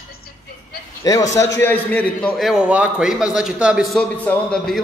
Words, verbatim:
Evo sad ću ja izmjeriti, no, evo ovako ima, znači ta bi sobica onda bila